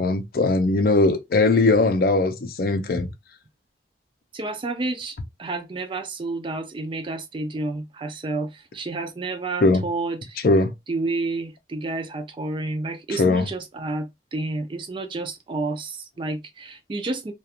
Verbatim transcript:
And, and you know, early on, that was the same thing. Tiwa Savage has never sold out a mega stadium herself. She has never True. toured True. the way the guys are touring. Like, it's True. not just our thing. It's not just us. Like, you just